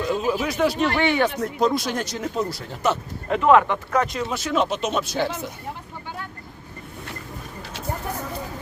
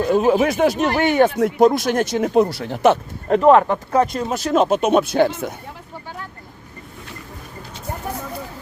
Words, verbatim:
Ви ж повинні вияснити, порушення чи не порушення. Так, Едуард, откачуємо машину, а потім общаємося.